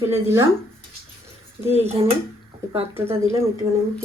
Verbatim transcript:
ফেলে দিলাম, দিয়ে এইখানে এই পাত্রটা দিলাম একটুখানি